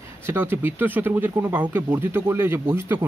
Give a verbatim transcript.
সেটা হচ্ছে বৃত্ত চতুর্ভুজের কোনো বাহুকে বর্ধিত করলে যে বহিস্থ কোণ